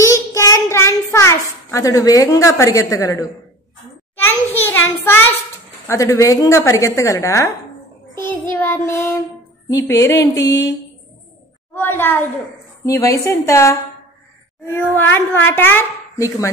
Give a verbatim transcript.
He can run fast. అతడు వేగంగా పరిగెత్తగలడు. Can he run fast? అతడు వేగంగా పరిగెత్తగలడా? What is your name? నీ పేరేంటి? How old are you? నీ వయసు ఎంత? Do you want water? నీకు